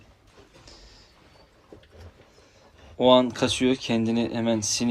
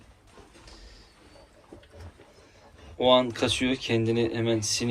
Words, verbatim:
O an kasıyor, kendini hemen sinir